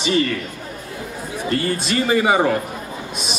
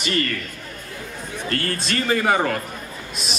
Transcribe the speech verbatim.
Единый народ.